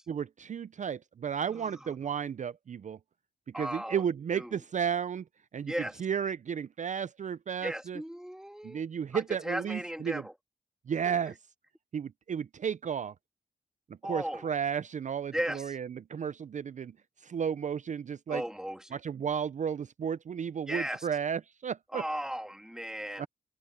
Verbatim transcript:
There were two types, but I wanted the wind-up evil because it it Oh, would make the dude. sound, and you could Yes. hear it getting faster and Yes. faster, and then you Like hit the that release, Tasmanian and it would devil. Yes. He would it would take off, and, of course, Oh. crash in all its glory, Yes. and the commercial did it in slow motion, just like Slow motion. watching Wild World of Sports when Evil would Yes. crash. Oh, man.